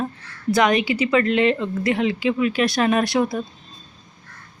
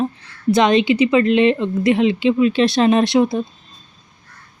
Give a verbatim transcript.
जाळे किती पडले, अगदी हलके फुलके असे अनारसे होतात.